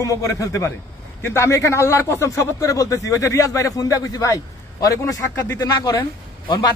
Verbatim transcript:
করে ফেলতে পারে। কিন্তু আমি এখানে আল্লাহর কসম শপথ করে বলতেছি, ওই যে রিয়াজ ভাইরে ফোন দেয়া কইছি, ভাই ওরে কোনো সাক্ষাৎ দিতে না করেন, ওর